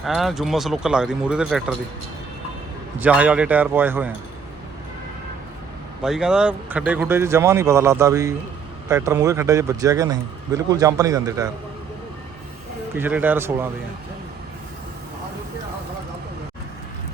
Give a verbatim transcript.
ਐ ਜੁਮਸ ਲੁੱਕ ਲੱਗਦੀ ਮੂਹਰੇ ਦੇ ਟਰੈਕਟਰ ਦੀ। ਜਹਾਜ਼ ਵਾਲੇ ਟਾਇਰ ਪਵਾਏ ਹੋਏ ਆ ਬਾਈ, ਕਹਿੰਦਾ ਖੱਡੇ ਖੁੱਡੇ 'ਚ ਜਮਾ ਨਹੀਂ ਪਤਾ ਲੱਗਦਾ ਵੀ ਟਰੈਕਟਰ ਮੂਹਰੇ ਖੱਡੇ 'ਚ ਵੱਜਿਆ ਕਿ ਨਹੀਂ, ਬਿਲਕੁਲ ਜੰਪ ਨਹੀਂ ਦਿੰਦੇ ਟਾਇਰ। ਪਿਛਲੇ ਟਾਇਰ ਸੋਲਾਂ ਦੇ ਆ।